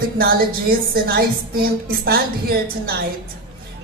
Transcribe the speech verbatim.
technologies, and I stand, stand here tonight